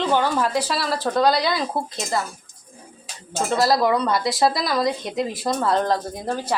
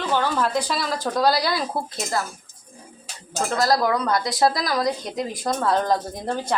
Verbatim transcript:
গরম ভাতের সঙ্গে আমরা ছোটোবেলায় জানেন খুব খেতাম। ছোটোবেলা গরম ভাতের সাথে না আমাদের খেতে ভীষণ ভালো লাগতো, কিন্তু আমি